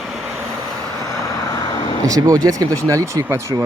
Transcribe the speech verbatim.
Jak się było dzieckiem, to się na licznik patrzyło.